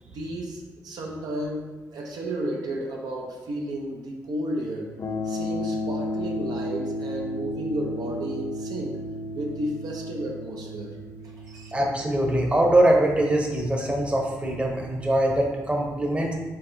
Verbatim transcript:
These sometimes accelerated about feeling the cold air, seeing sparkling lights, and moving your body in sync with the festive atmosphere. Absolutely. Outdoor advantages gives a sense of freedom and joy that complements